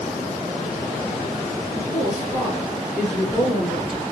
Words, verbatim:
Paul Spot is reborn.